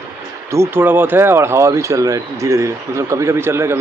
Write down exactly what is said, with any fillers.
धूप थोड़ा बहुत है और हवा भी चल रहा है धीरे धीरे, मतलब कभी कभी चल रहा है कभी